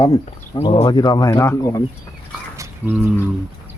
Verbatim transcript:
ดอมโอ้เขาจะดอมให้เนาะอืม